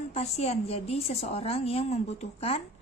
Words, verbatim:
pasien. Jadi seseorang yang membutuhkan